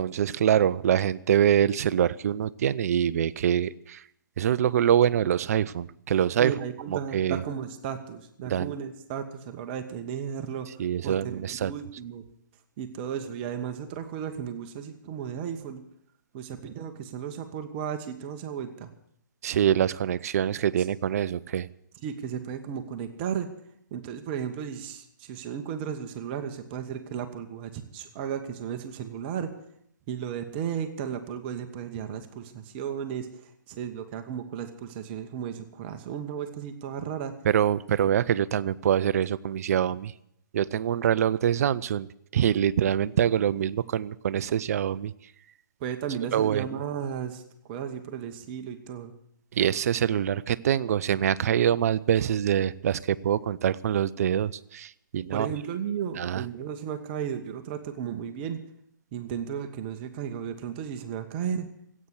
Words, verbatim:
Entonces, claro, la gente ve el celular que uno tiene y ve que eso es lo, lo bueno de los iPhone, que los Sí, el iPhone iPhone como da, da que como estatus, da como dan, un estatus a la hora de tenerlo sí, o eso dan un tener el estatus. último y todo eso. Y además otra cosa que me gusta así como de iPhone, pues ha pillado que están los Apple Watch y toda esa vuelta. Sí, las conexiones que tiene con eso, que Sí, que se puede como conectar. Entonces, por ejemplo, si, si usted no encuentra su celular, usted puede hacer que el Apple Watch su- haga que suene su celular y lo detecta. El Apple Watch le puede llevar las pulsaciones, se desbloquea como con las pulsaciones como de su corazón, una vuelta así toda rara. Pero, pero vea que yo también puedo hacer eso con mi Xiaomi. Yo tengo un reloj de Samsung y literalmente hago lo mismo con, con este Xiaomi. Puede Eso también es lo hacer bueno. llamadas, cosas así por el estilo y todo. Y este celular que tengo se me ha caído más veces de las que puedo contar con los dedos. Y Por no, ejemplo, el mío, el nada. mío no se me ha caído, yo lo trato como muy bien, intento de que no se caiga, o de pronto si se me va a caer,